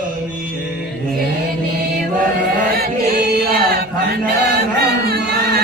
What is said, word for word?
જેની વરતી અખંડ